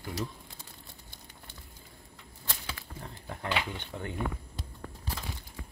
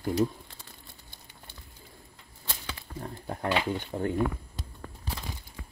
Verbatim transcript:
dulu. Nah, kita saya tulis seperti ini.